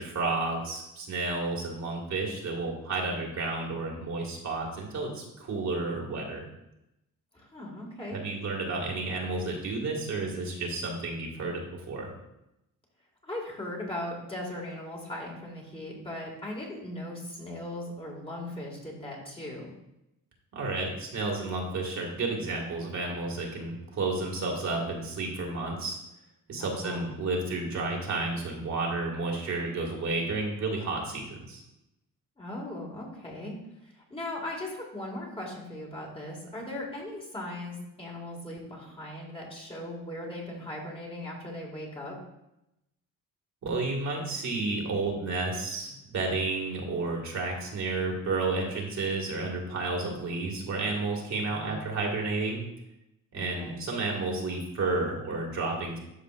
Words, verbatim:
frogs, snails, and lungfish that will hide underground or in moist spots until it's cooler or wetter. Huh, okay. Have you learned about any animals that do this, or is this just something you've heard of before? I've heard about desert animals hiding from the heat, but I didn't know snails or lungfish did that too. All right, snails and lungfish are good examples of animals that can close themselves up and sleep for months. This helps them Oh, live through dry times when water or moisture goes away during really hot seasons. oh, okay. Now, I just have one more question for you about this. Are there any signs animals leave behind that show where they've been hibernating after they wake up? Well, you might see old nests, bedding, or tracks near burrow entrances or under piles of leaves where animals came out after hibernating. And Okay. some animals leave fur or droppings